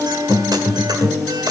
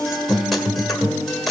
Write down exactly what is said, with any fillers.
(no speech)